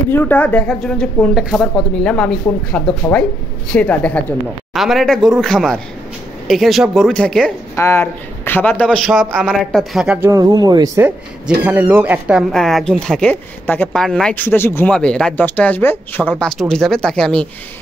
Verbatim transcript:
ভিডিওটা দেখার জন্য যে কোনটা খাবার কত নিলাম, আমি কোন খাদ্য খাওয়াই সেটা দেখার জন্য। আমার একটা গরুর খামার, এখানে সব গরুই থাকে, আর খাবার দাবার সব আমার একটা থাকার জন্য রুম রয়েছে, যেখানে লোক একটা একজন থাকে, তাকে পার নাইট শুধু ঘুমাবে, রাত দশটায় আসবে, সকাল পাঁচটা উঠে যাবে, তাকে আমি